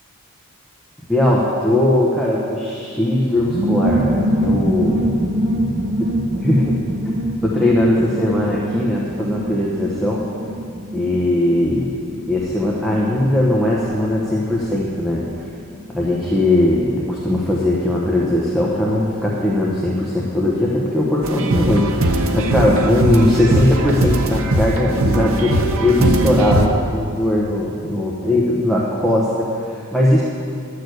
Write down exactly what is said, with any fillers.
Biel, tô, cara, tô cheio de dor muscular, cara. Eu tô treinando essa semana aqui, né? Tô fazendo uma periodização e, e essa semana ainda não é semana de cem por cento, né? A gente costuma fazer aqui uma periodização para não ficar treinando cem por cento todo dia, até porque o corpo não é muito. Mas, cara, com sessenta por cento da carga, já tô estourado, com dor no, no peito, na costa, mas isso